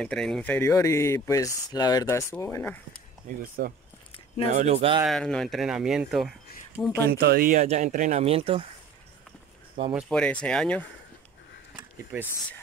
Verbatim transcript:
entré en inferior y pues la verdad estuvo buena, me gustó. Nuevo lugar, nuevo entrenamiento, un quinto día ya de entrenamiento, vamos por ese año y pues